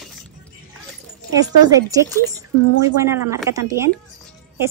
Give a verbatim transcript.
Estos de Dickies, muy buena la marca también.